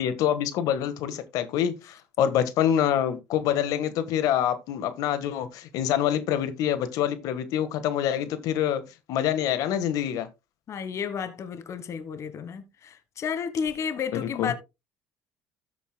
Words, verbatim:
ये तो अब इसको बदल थोड़ी सकता है कोई। और बचपन को बदल लेंगे तो फिर आप अपना जो इंसान वाली प्रवृत्ति है, बच्चों वाली प्रवृत्ति है, वो खत्म हो जाएगी, तो फिर मजा नहीं आएगा ना जिंदगी का। हाँ, ये बात तो बिल्कुल सही बोली तूने। चल ठीक है, बेतुकी बिल्कुल। बात